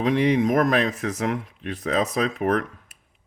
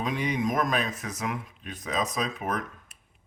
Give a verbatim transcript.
When you need more magnetism, use the outside port.